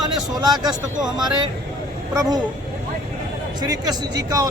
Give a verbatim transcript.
सोलह अगस्त को हमारे प्रभु श्री कृष्ण जी का